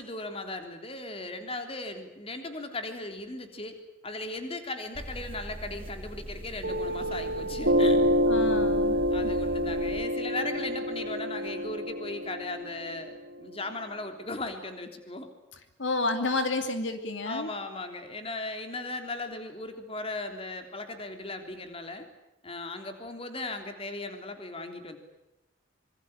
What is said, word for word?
தூரமாக தான் இருந்தது. ரெண்டாவது ரெண்டு மூணு கடைகள் இருந்துச்சு. அதில் எந்த கடை எந்த கடையில் நல்ல கடைன்னு கண்டுபிடிக்கிறதுக்கே ரெண்டு மூணு மாதம் ஆகி போச்சு. அது ஒன்று தாங்க. சில நேரங்கள் என்ன பண்ணிடுவோம்னா, நாங்கள் எங்கள் ஊருக்கே போய் கடை அந்த ஜாமானமெல்லாம் ஒட்டுக்கா வாங்கிட்டு வந்து வச்சுக்குவோம். ஓ! அந்த மாதிரியே செஞ்சிருக்கீங்க. ஆமா, ஆமாங்க. ஏன்னா என்னதான் இருந்தாலும் அந்த ஊருக்கு போற அந்த பழக்கத்தை விடல அப்படிங்கிறனால, அ அங்க போம்போது அங்க தேவையானதெல்லாம் போய் வாங்கிட்டு வந்து